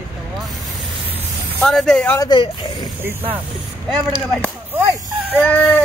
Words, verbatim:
Olha daí, olha daí. Eita, é, Bruna, vai. Oi!